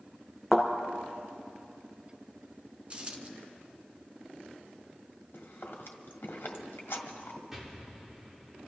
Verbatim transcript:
(no speech)